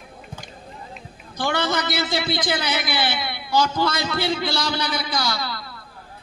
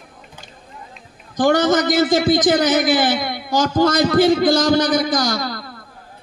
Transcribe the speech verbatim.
थोड़ा सा गेंद से पीछे रह गए और पॉइंट फिर गुलाम नगर का।